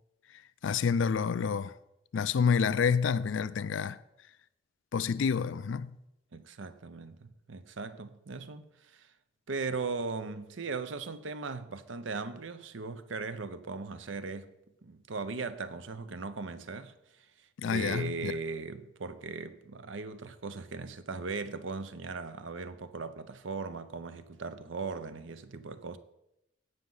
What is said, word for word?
haciendo lo- lo- la suma y la resta, al final tenga positivo, digamos, ¿no? Exactamente, exacto, eso. Pero mm, sí, o sea, son temas bastante amplios. Si vos querés, lo que podemos hacer es, todavía te aconsejo que no comences, Ah, ya, ya. eh, porque hay otras cosas que necesitas ver. Te puedo enseñar a, a ver un poco la plataforma, cómo ejecutar tus órdenes y ese tipo de cosas.